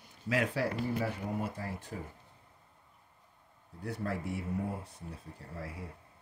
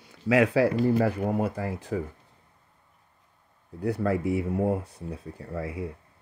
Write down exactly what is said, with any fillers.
Matter of fact, let me measure one more thing too. This might be even more significant right here.